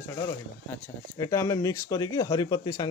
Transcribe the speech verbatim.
ସେଟା ରହିଲା। ଆଚ୍ଛା ଆଚ୍ଛା, ଏଟା ଆମେ ମିକ୍ସ କରିକି ହରିପତି